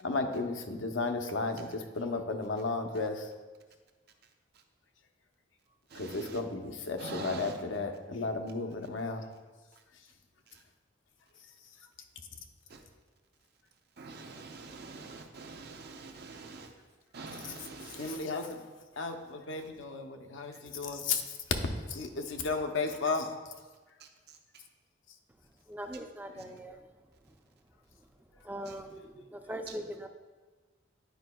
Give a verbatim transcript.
I might give you some designer slides and just put them up under my long dress. Because it's going to be reception right after that. A lot of moving around. Emily, how's the, how's my baby doing? What, how is he doing? Is he done with baseball? No, he's not done yet. Um, the first week in